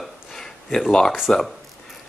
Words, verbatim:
it locks up.